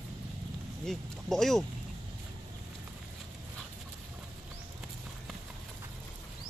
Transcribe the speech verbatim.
Sige, takbo kayo.